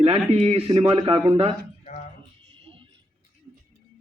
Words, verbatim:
ఇలాంటి సినిమాలు కాకుండా